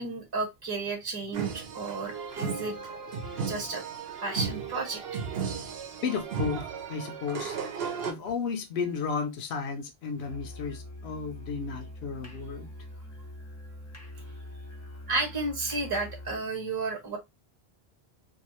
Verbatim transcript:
A career change, or is it just a passion project? Bit of both, I suppose. I've always been drawn to science and the mysteries of the natural world. I can see that uh, you are